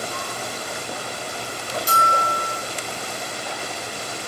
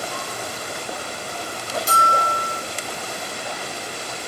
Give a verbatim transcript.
(no speech)